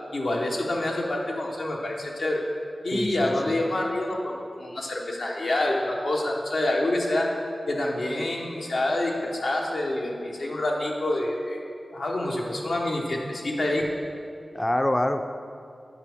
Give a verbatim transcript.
igual eso también hace parte, como se me parece chévere. Y sí, ya sí, cuando sí. llego arriba, pues, una cerveza, alguna cosa, o sea, algo que sea, que también sea de dispersarse, de divertirse un ratico, de, de ah, como si fuese una mini fiestecita ahí. Claro, claro.